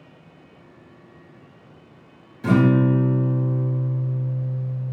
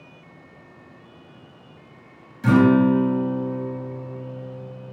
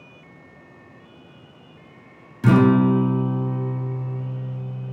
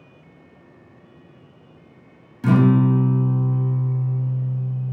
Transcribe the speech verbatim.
(no speech)